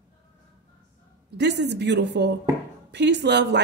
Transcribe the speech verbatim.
This is beautiful. Peace, love, life.